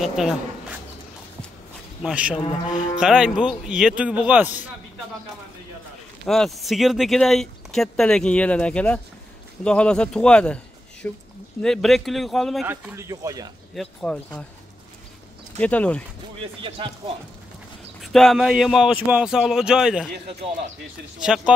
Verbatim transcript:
Maşallah. Qarang, bu yetuk bo'g'oz. Ha, sigirnikiday katta lekin yelar akalar. Xudo xolasa tug'adi. Shu bir ikki kunlik qoldimi aka? Ha, kunlik qolgan. Yo'q, qo'y, qo'y. Yetalavering. Bu vesiga chaqqon. Tutama, yemog'i, chimog'i sog'lig'i joyida. Chaqqon